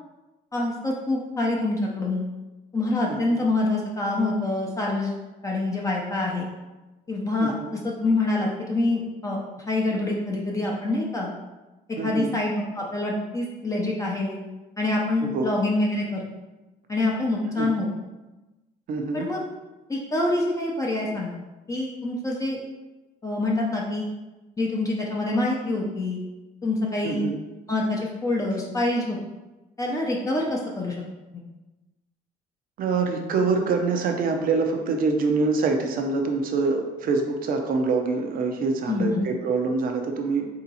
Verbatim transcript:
असं खूप सारी तुमच्याकडून तुम्हाला अत्यंत महत्त्वाचं काम होतं, सार्वजनिक ठिकाणी जे वायफाय आहे किंवा हं. जसं तुम्ही म्हणालात, की तुम्ही अ, घाई-गडबडीत कधी-कधी आपण नाही का, हं, एखादी हं. साईट बघतो आपल्याला वाटतं तीच लेजिट आहे आणि आपण हो. लॉगिन वगैरे करतो आणि आपलं हं, हं. नुकसान होतं. हं, हं. पण मग रिकव्हरीचे काही पर्याय सांगा, की तुमचं जे अ, म्हणतात ना, की जी तुमची त्याच्यामध्ये माहिती होती, तुमचं हं, काही हं. महत्त्वाचे फोल्डर्स, फाइल्स होत्या, त्यांना रिकव्हर कसं करू शकता तुम्ही? अ, रिकव्हर करण्यासाठी आपल्याला फक्त जे ज्युनियर साइट आहे, समजा तुमचं Facebookचं अकाउंट लॉगिन अ, हे हं, झालं, हं. काही प्रॉब्लेम झाला, तर तुम्ही